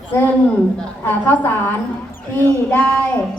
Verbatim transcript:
ซึ่งข้าวสารที่ได้